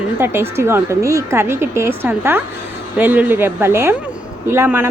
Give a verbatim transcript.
ఎంత టేస్టీగా ఉంటుంది. ఈ కర్రీకి టేస్ట్ అంతా వెల్లుల్లి రెబ్బలే. ఇలా మనం